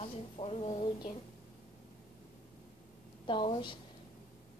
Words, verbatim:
four million dollars.